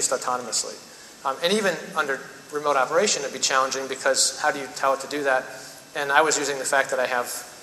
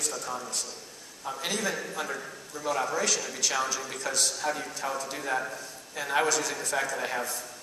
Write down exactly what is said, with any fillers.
autonomously. Um, and even under remote operation, it'd be challenging because how do you tell it to do that? And I was using the fact that I have